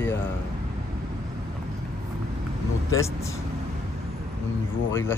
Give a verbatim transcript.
Et euh, nos tests au niveau réglage